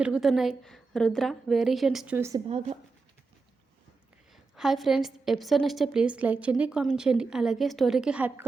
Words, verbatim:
తిరుగుతున్నాయి. రుద్ర వేరియేషన్స్ చూసి బాగా. హాయ్ ఫ్రెండ్స్, ఎపిసోడ్ నచ్చితే ప్లీజ్ లైక్ చేయండి, కామెంట్ చేయండి. అలాగే స్టోరీకి హ్యాపీ